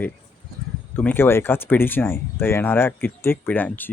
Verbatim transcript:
तुम्ही केवळ एकाच पिढीची नाही तर येणाऱ्या कित्येक पिढ्यांची